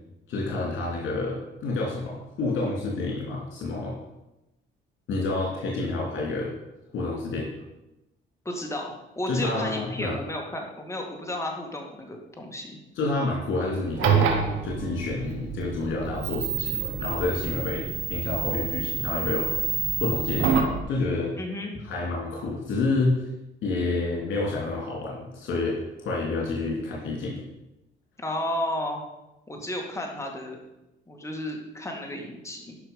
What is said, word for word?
就是看到他那个那叫什么互动式电影嘛？什么？你知道黑镜还有拍一个互动式电影？不知道，我只有看影片，我没有看，我没有，我不知道他互动那个东西。就是他蛮酷的，就是你可以就自己选你这个主角他要做什么行为，然后这个行为会影响后面剧情，然后也会有不同结局，就觉得还蛮酷，只是也没有想那么好玩，所以后来也没有继续看黑镜。哦，我只有看他的，我就是看那个影集。